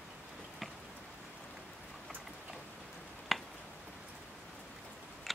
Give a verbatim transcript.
(no speech)